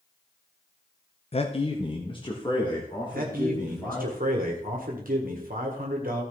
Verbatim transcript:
That evening, Mister Fraley offered That to give evening, me Mister Fraley offered to give me five hundred dollars.